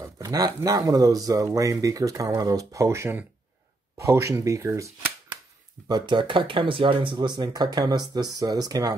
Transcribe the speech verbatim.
but not not one of those uh, lame beakers, kind of one of those potion potion beakers. But uh, Cut Chemist, the audience is listening. Cut Chemist, this uh, this came out